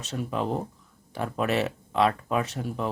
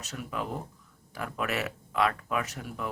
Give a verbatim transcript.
option পাবো, তারপরে আট পার্সেন্ট পাবো,